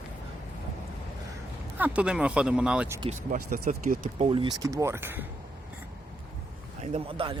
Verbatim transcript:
А туди ми виходимо на Личаківську, бачите, це такий типовий львівський дворик. А йдемо далі.